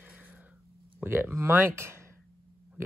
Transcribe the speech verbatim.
We get Mike.